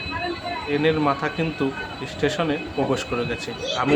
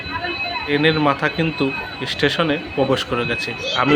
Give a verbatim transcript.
ট্রেনের মাথা কিন্তু স্টেশনে প্রবেশ করে গেছে। আমি